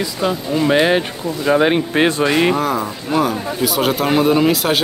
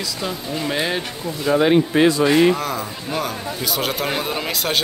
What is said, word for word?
Um médico, galera em peso aí. Ah, mano, o pessoal já tá me mandando mensagem